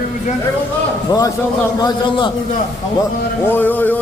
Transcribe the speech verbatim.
Eyvallah. Maşallah maşallah. Oy oy oy.